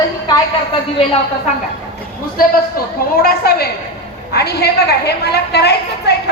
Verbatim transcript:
काय करता दिवे लावता सांगा. नुसते बसतो थोडासा वेळ आणि हे बघा हे मला करायचंच आहे.